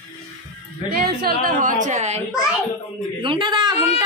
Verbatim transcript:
तेल चलता हो जाए घूमता था घूमता